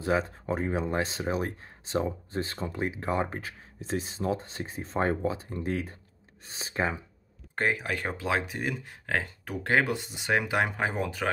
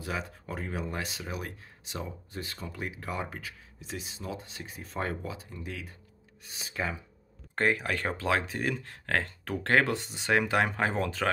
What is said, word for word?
that, or even less really. So this is complete garbage. This is not sixty-five watt, indeed. Scam. Okay, I have plugged it in uh, two cables at the same time. I won't try